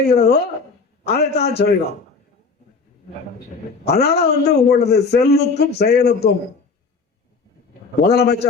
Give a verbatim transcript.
அதைத்தான் சொல்லிடும். அதனால வந்து உங்களது செல்லுக்கும் செயலுக்கும் முதலமைச்சர்